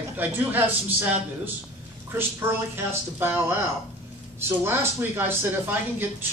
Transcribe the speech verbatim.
I do have some sad news. Chris Perlich has to bow out. So last week I said if I can get